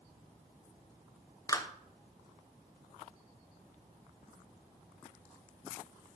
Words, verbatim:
(no speech)